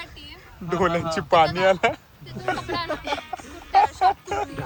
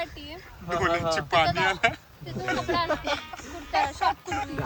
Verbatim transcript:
डोळ्यांची पाणी आला.